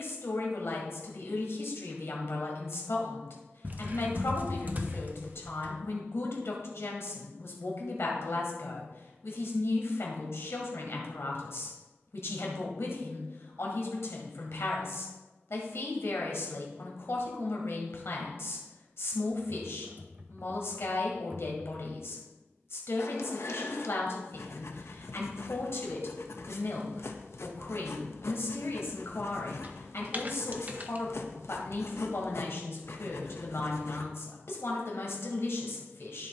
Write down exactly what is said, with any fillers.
This story relates to the early history of the umbrella in Scotland and may probably refer to the time when good Doctor Jamieson was walking about Glasgow with his newfangled sheltering apparatus, which he had brought with him on his return from Paris. They feed variously on aquatic or marine plants, small fish, molluscae or dead bodies. Stir in sufficient flour to thicken and pour to it the milk or cream. A mysterious inquiry and all sorts of horrible but needful abominations occur to the mind and answer. This is one of the most delicious of fish.